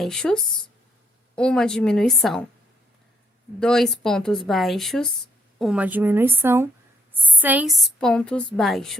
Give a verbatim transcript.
baixos, uma diminuição. Dois pontos baixos, uma diminuição, seis pontos baixos.